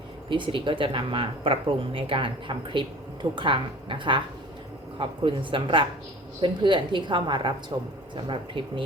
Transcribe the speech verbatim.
พี่สิริก็จะนำมาปรับปรุงในการทำคลิปทุกครั้งนะคะขอบคุณสำหรับเพื่อนๆที่เข้ามารับชมสำหรับคลิปนี้